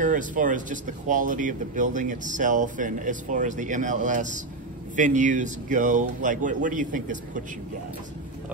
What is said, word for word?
As far as just the quality of the building itself and as far as the M L S venues go, like where, where do you think this puts you guys?